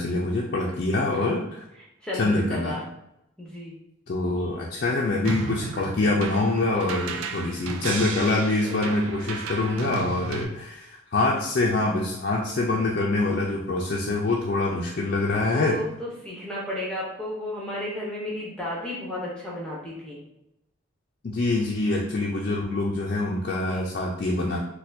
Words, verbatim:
इसलिए मुझे पड़किया और चंद्रकला। चंद्रकला। जी। तो अच्छा है, मैं भी कुछ पड़कियाँ बनाऊँगा और थोड़ी-सी चंद्रकला भी इस बार मैं कोशिश करूँगा। और हाथ से, हाँ, बस हाथ से बंद करने वाला जो प्रोसेस है वो थोड़ा मुश्किल लग रहा है। वो तो सीखना पड़ेगा आपको, वो हमारे घर में मेरी दादी बहुत अच्छा बनाती थी। जी, जी, एक्चुअली बुजुर्ग लोग जो हैं उनका साथ ये बना